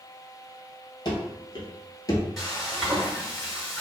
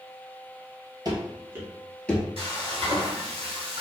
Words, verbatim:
(no speech)